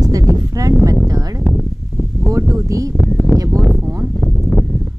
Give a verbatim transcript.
the different method, go to the about phone,